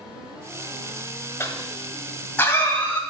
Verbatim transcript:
(no speech)